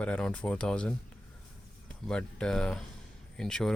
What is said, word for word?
for around four thousand, but uh, in showroom